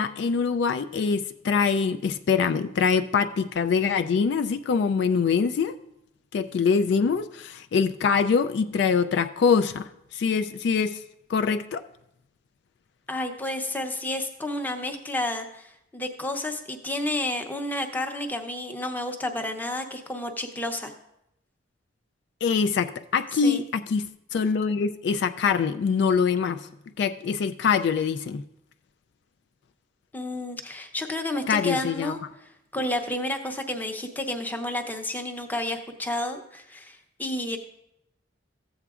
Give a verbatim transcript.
En Uruguay es, trae, espérame, trae paticas de gallina, así como menudencia, que aquí le decimos, el callo y trae otra cosa. ¿Sí es, sí es correcto? Ay, puede ser, si es como una mezcla de cosas y tiene una carne que a mí no me gusta para nada, que es como chiclosa. Exacto. Aquí, Sí. aquí solo es esa carne, no lo demás, que es el callo, le dicen. Mm, yo creo que me estoy Callo se quedando llama. con la primera cosa que me dijiste que me llamó la atención y nunca había escuchado. Y